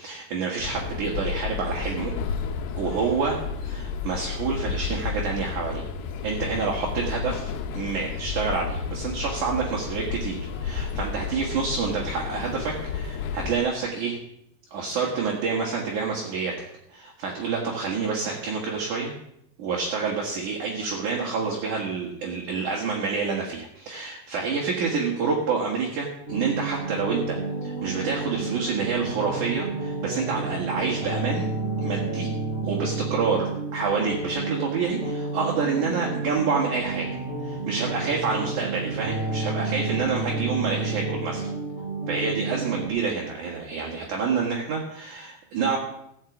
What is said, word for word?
إن ما فيش حد بيقدر يحارب على حلمه وهو مسحول في عشرين حاجة تانية حواليه. أنت هنا لو حطيت هدف ما تشتغل عليه، بس أنت شخص عندك مسؤوليات كتير، فأنت هتيجي في نص وأنت بتحقق هدفك هتلاقي نفسك إيه؟ قصرت ماديا مثلا تجاه مسؤولياتك، فهتقول لا طب خليني بس أركنه كده شوية واشتغل بس ايه اي شغلانه اخلص بيها ال ال الازمه الماليه اللي انا فيها. فهي فكره اوروبا وامريكا ان انت حتى لو انت مش بتاخد الفلوس اللي هي الخرافيه، بس انت على الاقل عايش بامان مادي وباستقرار حواليك بشكل طبيعي، اقدر ان انا جنبه اعمل اي حاجه، مش هبقى خايف على مستقبلي، فاهم؟ مش هبقى خايف ان انا هاجي يوم ما الاقيش اكل مثلا. فهي دي ازمه كبيره هنا. يعني اتمنى ان احنا نعرف